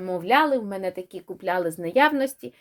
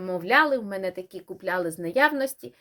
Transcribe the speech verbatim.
замовляли, в мене такі купляли з наявності.